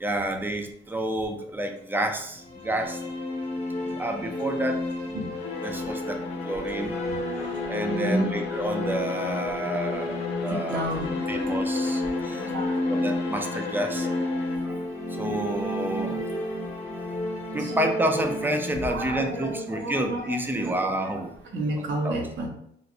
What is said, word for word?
Yeah, they throw like gas, gas. Uh, before that, this was the chlorine, and then later on the uh, famous of that mustard gas. So with five thousand French and Algerian troops were killed easily. Wow.